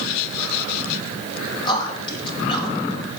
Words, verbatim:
Ah, itulah.